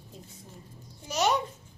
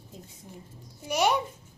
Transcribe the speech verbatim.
eggsnya. Live?